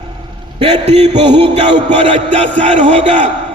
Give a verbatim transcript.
बेटी बहू का ऊपर अत्याचार होगा